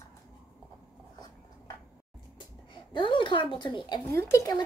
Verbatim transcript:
Doesn't look horrible to me. If you think it looks